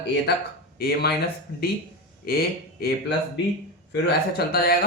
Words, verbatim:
ए तक, ए minus D, ए ए plus D, फिर ऐसे चलता जाएगा।